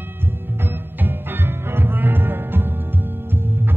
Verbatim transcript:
(no speech)